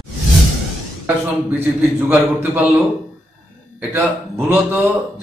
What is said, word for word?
আসন বিজেপি জোগাড় করতে পারলো, এটা মূলত